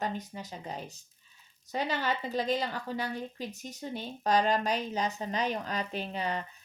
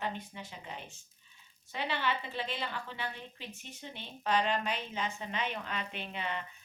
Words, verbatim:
tamis na siya guys. So, yan na nga at naglagay lang ako ng liquid seasoning para may lasa na yung ating uh,